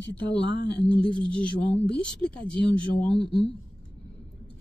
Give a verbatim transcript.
que está lá no livro de João, bem explicadinho, João um.